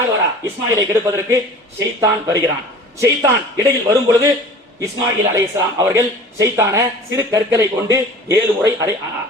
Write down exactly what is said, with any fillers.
இஸ்மாயிலை கெடுப்பதற்கு ஷைத்தான் வருகிறான். ஷைத்தான் இடையில் வரும் பொழுது இஸ்மாயில் அலைஹிஸ்ஸலாம் அவர்கள் ஷைத்தான சிறு கற்களை கொண்டு ஏழு முறை